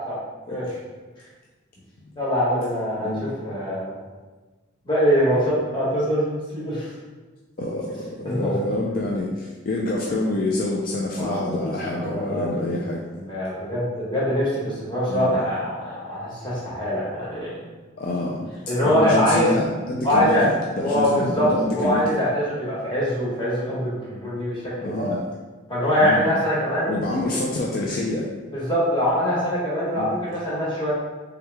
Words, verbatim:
Ok. Cho làm vậy là nói chung là vậy thì một trận à, tôi xin xin اه اه يا رب يعني يرجع في يوم ويزود سنة في العقد ولا حاجة اه ولا يعمل أي حاجة. يعني بجد بجد نفسي، بس في نفس الوقت ح- حاسسها استحالة يعني. اه لأن هو هيبقى اربعة وعشرين عايز، سنة قد هو عايز كلمتك، يعت- هو اربعة وعشرين سنة برضه بالظبط قد هو عايز كلمتك. يعتزل، يبقى في عزه وفي عز حب الجمهور ليه بشكل مرعب. اه فإن هو اه يعملها سنة كمان. ويبقى عمل فترة تاريخية. بالظبط، لو عملها سنة كمان لا مم. ممكن مثلا ماشي شوية.